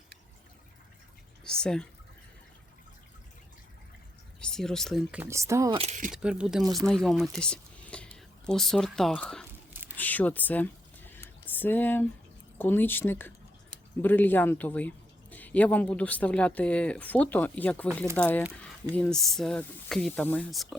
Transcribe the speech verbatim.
Все. Всі рослинки дістала. І тепер будемо знайомитись по сортах. Що це? Це куничник брильянтовий. Я вам буду вставляти фото, як виглядає він з квітами,